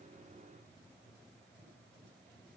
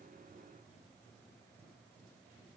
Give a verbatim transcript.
(no speech)